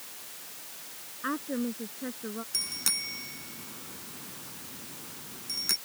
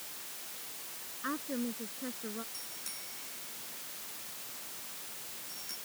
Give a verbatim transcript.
After Missus Chester